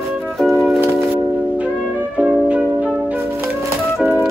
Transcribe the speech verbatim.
(no speech)